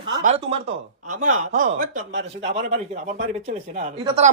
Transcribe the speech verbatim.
বারে তোমার তো আমার তোমার শুধু আমার বাড়ি আমার বাড়ি বেঁচে গেছে না এটা